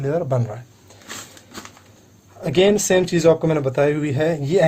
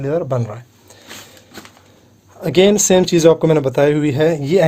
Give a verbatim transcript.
बन रहा है। अगेन सेम चीज़ आपको मैंने बताई हुई है। ये